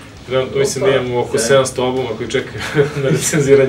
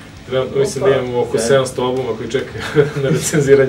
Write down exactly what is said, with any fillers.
Trenutno mislim da imamo oko sedamsto albuma koji čekaju na recenziranje.